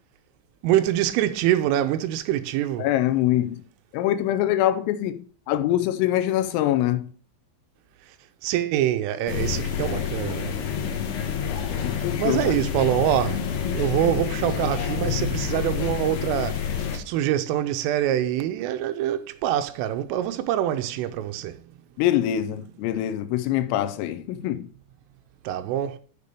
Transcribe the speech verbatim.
Muito descritivo, né? Muito descritivo. É, é muito. É muito, mas é legal porque, assim, aguça a sua imaginação, né? Sim, é, é esse que é o bacana. Mas é isso, Paulão. Ó, eu vou, vou puxar o carro aqui, mas se você precisar de alguma outra sugestão de série aí, eu, já- eu te passo, cara. Eu vou, eu vou separar uma listinha pra você. Beleza, beleza. Depois você me passa aí. Tá bom?